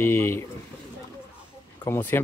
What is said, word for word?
Y como siempre